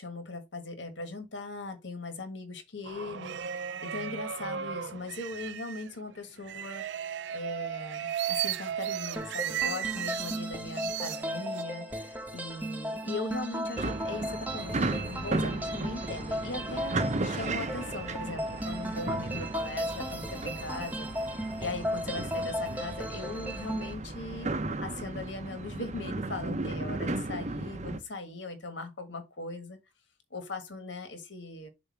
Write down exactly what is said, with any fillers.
chamou pra fazer eh, pra jantar, tenho mais amigos que ele, então é engraçado isso, mas eu eu realmente sou uma pessoa, eh, assim, tartaruguinha, sabe, eu gosto mesmo ali da minha casinha, e e eu realmente acho é isso que você tá falando, meus amigos também entendem, e até me chamam a atenção, por exemplo, quando um amigo me conhece, já tá muito tempo em casa, e aí quando você vai sair dessa casa, eu realmente acendo ali a minha luz vermelha e falo: "Ok, é hora de sair, vamos sair", ou então marco alguma coisa, ou faço, né, esse